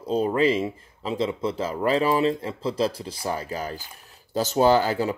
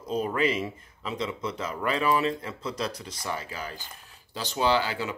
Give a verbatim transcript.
O-ring, I'm going to put that right on it and put that to the side, guys. That's why I'm going to